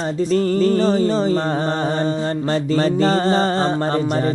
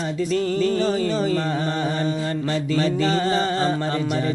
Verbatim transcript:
দিন ইমান মদিনা আমার